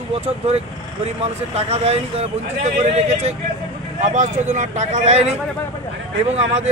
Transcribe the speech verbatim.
বছর ধরে গরিব মানুষের টাকা দেয়নি, তারা বঞ্চিত করে রেখেছে। আবাস যোজনার টাকা দেয়নি এবং আমাদের